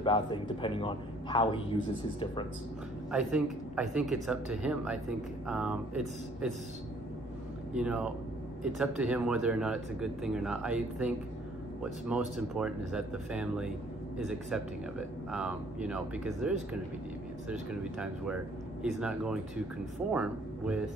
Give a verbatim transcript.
bad thing depending on how he uses his difference? I think I think it's up to him. I think um, it's it's you know it's up to him whether or not it's a good thing or not. I think what's most important is that the family is accepting of it. Um, you know, because there's going to be deviance. There's going to be times where he's not going to conform with